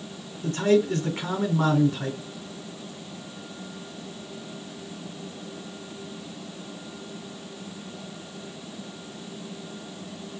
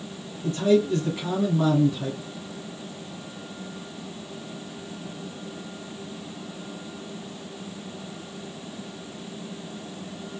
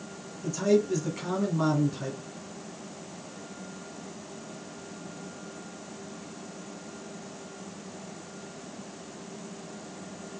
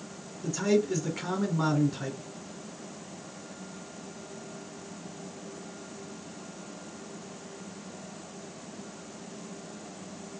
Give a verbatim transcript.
The type is the common modern type.